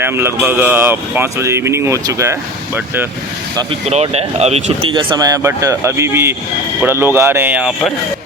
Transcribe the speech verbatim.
Time लगभग पाँच बजे इवनिंग हो चुका है, बट काफ़ी क्राउड है। अभी छुट्टी का समय है, बट अभी भी थोड़ा लोग आ रहे हैं यहाँ पर।